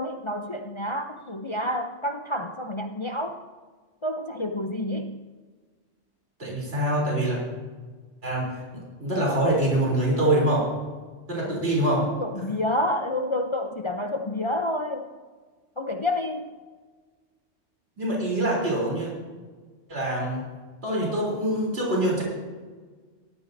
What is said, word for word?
ấy, nói chuyện nhá không thủ thì à, căng thẳng xong rồi nhạt nhẽo, tôi cũng chả hiểu kiểu gì ấy. Tại vì sao? Tại vì là à, rất là khó để tìm được một người như tôi đúng không? Rất là tự tin đúng không? Trộm vía, tôi, tôi, tôi chỉ dám nói trộm vía thôi. Ông kể tiếp đi. Nhưng mà ý là kiểu như là tôi thì tôi cũng chưa có nhiều trải